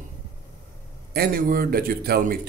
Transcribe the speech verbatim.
Any word that you tell me